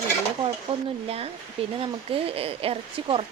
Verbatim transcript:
വലിയ കുഴപ്പമൊന്നുമില്ല. പിന്നെ നമുക്ക് ഇറച്ചി കുറച്ച്